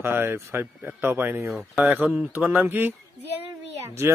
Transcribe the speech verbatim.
Five five একটাও পাইনি ও। এখন তোমার নাম কি?